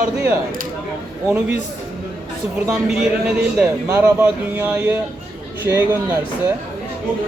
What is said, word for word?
vardı ya, onu biz sıfırdan bir yerine değil de merhaba dünyayı şeye gönderse